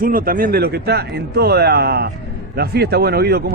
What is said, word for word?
Uno también de los que está en toda la fiesta. Bueno, Guido, ¿cómo